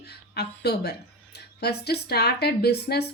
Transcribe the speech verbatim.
October. First started business